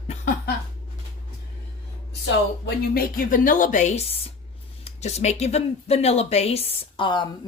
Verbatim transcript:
So when you make your vanilla base, just make your vanilla base, um,